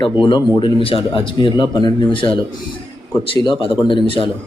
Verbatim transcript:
టబూలో మూడు నిమిషాలు, అజ్మీర్లో పన్నెండు నిమిషాలు, కొచ్చిలో పదకొండు నిమిషాలు.